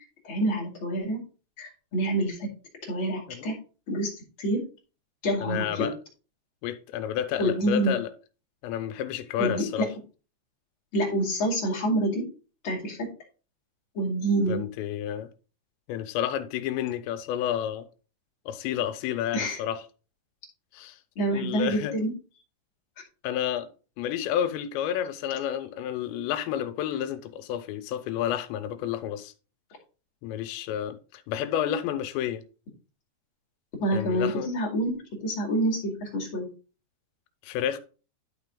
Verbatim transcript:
بتتعمل على كوارع ونعمل فتة كوارع كده بجوز الطيب، يا نهار أنا أبيض! بقى wait أنا بدأت أقلق، بدأت وادّيني أقلق، أنا ما باحبش الكوارع ودي لأ، الصراحة. لأ والصلصة الحمرا دي بتاعة الفتة، ده وادّيني. أنتِ يعني بصراحة أنتِ تيجي منِّك أصالة أصيلة، أصيلة يعني الصراحة. أنا ال باحبها جدًا. أنا ما ليش أوي في الكوارع، بس أنا أنا أنا اللحمة اللي باكلها لازم تبقى صافي، صافي اللي هو لحمة، أنا باكل لحمة بس، ما ليش باحب أوي اللحمة المشوية. وأنا يعني كمان كنت لسه لحمة هاقول كنت لسه هاقول نفسي فراخ مشوية. فراخ